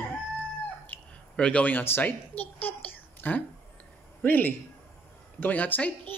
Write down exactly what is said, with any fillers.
We're going outside? Huh? Really? Going outside?